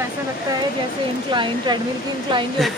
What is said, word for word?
ऐसा लगता है जैसे इंक्लाइन ट्रेडमिल की इंक्लाइन जो